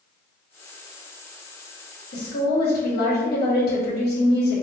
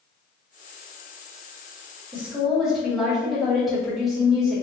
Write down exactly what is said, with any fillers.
The school was to be largely devoted to producing music.